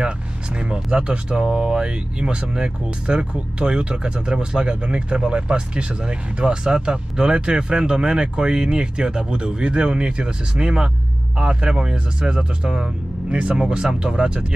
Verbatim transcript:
ja snimao. Zato što ovaj, imao sam neku strku, to jutro kad sam trebao slagati branik, trebala je past kiša za nekih dva sata. Doletio je friend do mene koji nije htio da bude u videu, nije htio da se snima, a trebao mi je za sve zato što nisam mogao sam to vraćati.